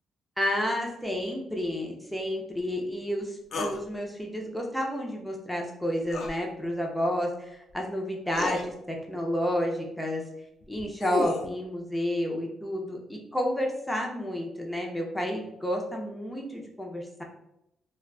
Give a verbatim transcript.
Ah, sempre, sempre. E os os Hã. meus filhos gostavam de mostrar as coisas, Tá. né, para os avós, as novidades tecnológicas, ir em shopping, Boa. ir em museu e tudo, e conversar muito, né, meu pai gosta muito de conversar.